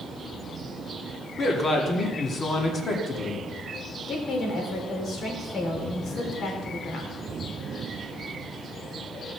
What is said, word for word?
We are glad to meet you so unexpectedly. Dick made an effort, but his strength failed and he slipped back to the ground.